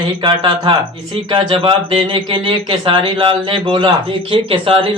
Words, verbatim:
नहीं काटा था। इसी का जवाब देने के लिए केसारी लाल ने बोला, देखिए केसारी